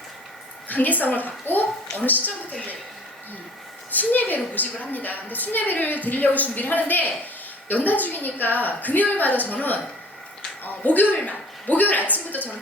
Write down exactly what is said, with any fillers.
관계성을 갖고 어느 시점부터 이제 순예배로 모집을 합니다. 근데 순예배를 드리려고 준비를 하는데 연단중이니까 금요일마다 저는 어, 목요일만 목요일 아침부터 저는